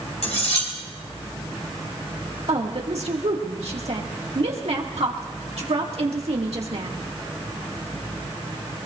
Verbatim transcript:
Oh, but Mister Woo-Woo, she said, Miss Math popped, dropped in to see me just now.